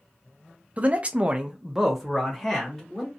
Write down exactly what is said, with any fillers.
So the next morning, both were on hand when